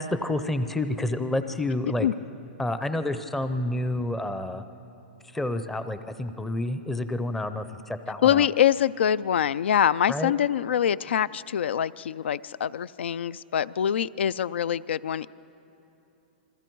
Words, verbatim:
the cool thing too because it lets you like uh, I know there's some new uh, shows out, like I think Bluey is a good one. I don't know if you've checked that one out. Bluey is a good one. Yeah, my son Right? didn't really attach to it like he likes other things, but Bluey is a really good one.